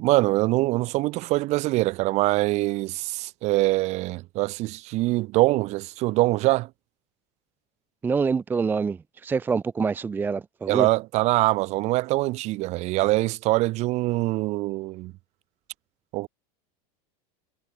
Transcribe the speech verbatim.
Mano, eu não, eu não sou muito fã de brasileira, cara, mas é, eu assisti Dom, já assistiu Dom já? Não lembro pelo nome. Você consegue falar um pouco mais sobre ela, por favor? Ela tá na Amazon, não é tão antiga, velho. E ela é a história de um.